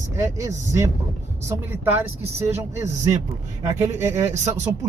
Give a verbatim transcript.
é exemplo. São militares que sejam exemplo. É aquele, é, é, são, são